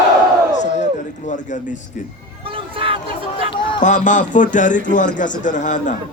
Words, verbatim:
Saya dari keluarga miskin. Pak Mahfud dari keluarga sederhana.